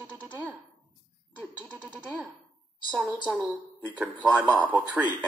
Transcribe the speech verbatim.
do do do do do do do. Shimmy, Jimmy. He can climb up a tree